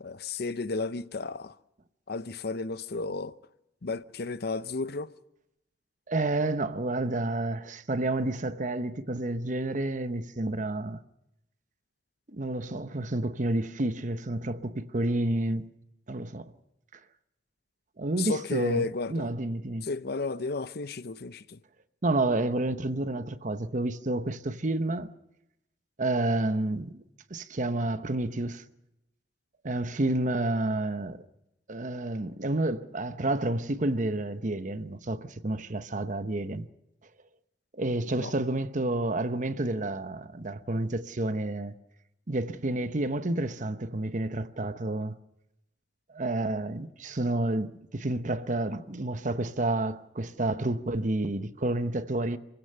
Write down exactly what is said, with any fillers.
eh, serie della vita al di fuori del nostro bel pianeta azzurro? Eh, no, guarda, se parliamo di satelliti, cose del genere, mi sembra, non lo so, forse un pochino difficile, sono troppo piccolini, non lo so. Avevo So che, visto, no, guarda, dimmi, dimmi. sì, ma no, di- no, finisci tu, finisci tu. No, no, eh, volevo introdurre un'altra cosa, che ho visto questo film, ehm, si chiama Prometheus, è un film, eh, eh, è uno- ah, tra l'altro è un sequel del- di Alien, non so se conosci la saga di Alien. E c'è questo No? argomento, argomento della, della colonizzazione di altri pianeti, è molto interessante come viene trattato. Eh, ci sono, il film tratta, mostra questa, questa troupe di, di colonizzatori